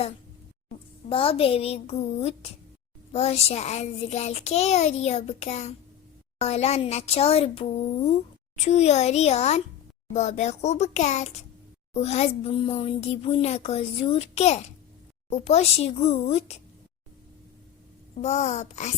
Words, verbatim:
با بێوی گوت باشە ئەنزگەلکێ یاریە بکەم. ئالان نەچار بوو چوو یاریان بابێقو بکات و هەز بە ماوەندیبوونەکە زۆر کرد و پاشی گوت باب ئەس